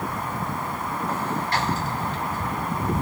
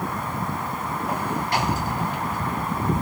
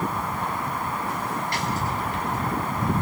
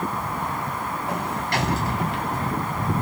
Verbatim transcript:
(no speech)